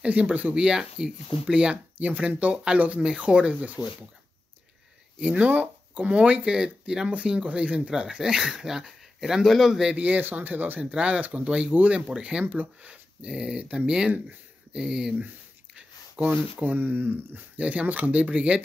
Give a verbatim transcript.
Él siempre subía y, y cumplía y enfrentó a los mejores de su época. Y no como hoy que tiramos cinco o seis entradas, ¿eh? O sea, eran duelos de diez, once, doce entradas, con Dwight Gooden, por ejemplo. Eh, también eh, con, con, ya decíamos, con Dave Righetti.